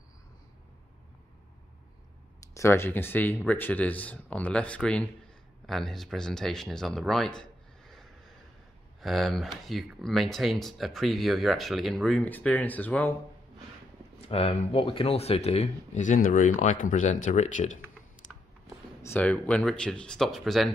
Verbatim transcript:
So as you can see, Richard is on the left screen and his presentation is on the right. Um, you maintained a preview of your actual in-room experience as well. Um, what we can also do is in the room I can present to Richard. So when Richard stops presenting,